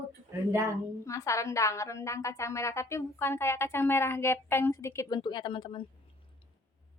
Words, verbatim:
Rendang. Masak rendang, rendang kacang merah, tapi bukan kayak kacang merah gepeng sedikit bentuknya teman-teman.